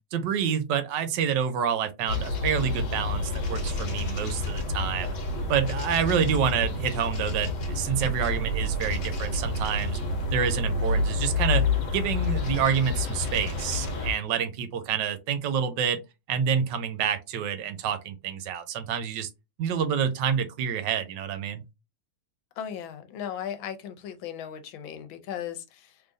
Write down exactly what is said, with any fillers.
to breathe, but I'd say that overall I found a fairly good balance that works for me most of the time. But I really do want to hit home though that since every argument is very different, sometimes there is an importance is just kind of giving the argument some space and letting people kind of think a little bit and then coming back to it and talking things out. Sometimes you just need a little bit of time to clear your head, you know what I mean? Oh yeah. No, I I completely know what you mean because